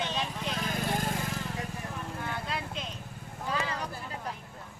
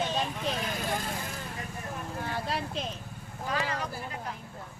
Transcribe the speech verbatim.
Ganke. Ganke. Ah, nakapagod na bangko.